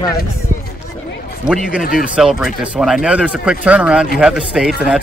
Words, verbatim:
What are you going to do to celebrate this one? I know there's a quick turnaround. You have the States, and that's